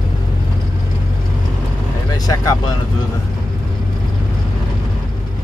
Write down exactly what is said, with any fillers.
Aí vai se acabando tudo.